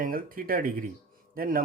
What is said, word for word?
angle theta degree. Then number